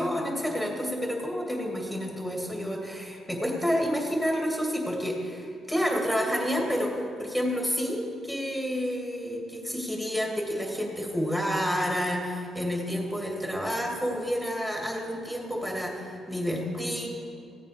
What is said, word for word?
etcétera. Entonces, pero ¿cómo te lo imaginas tú eso? Yo, me cuesta imaginarlo, eso sí, porque, claro, trabajarían, pero, por ejemplo, sí que, que exigirían de que la gente jugara, en el tiempo del trabajo hubiera algún tiempo para divertir,